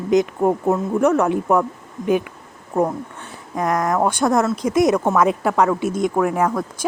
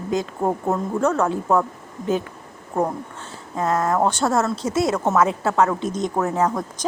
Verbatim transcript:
Bread ক্রোনগুলো lollipop bread Crohn, অসাধারণ খেতে। এরকম আরেকটা পাউরুটি দিয়ে করে নেওয়া হচ্ছে।